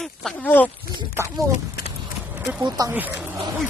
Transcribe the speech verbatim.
Takbo! Takbo! Ay, putang. Uy!